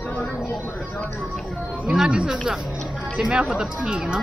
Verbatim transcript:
应该就是这前面有的皮呢。